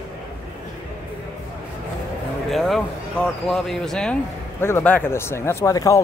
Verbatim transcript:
There we go. Car club he was in. Look at the back of this thing. That's why they call it